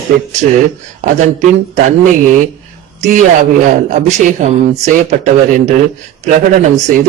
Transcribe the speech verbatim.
பெற்று அதன் பின் தன்னையே தீய ஆவியால் அபிஷேகம் செய்யப்பட்டவர் என்று பிரகடனம் செய்து